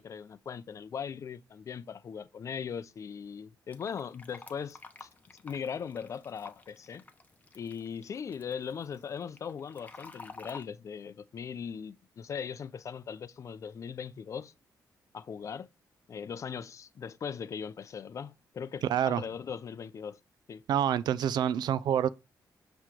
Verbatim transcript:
creé una cuenta en el Wild Rift también para jugar con ellos y, y bueno, después migraron, ¿verdad?, para P C. Y sí, lo hemos, est- hemos estado jugando bastante, literal, desde dos mil, no sé, ellos empezaron tal vez como desde dos mil veintidós a jugar, eh, dos años después de que yo empecé, ¿verdad? Creo que fue claro. alrededor de dos mil veintidós, sí. No, entonces son, son jugadores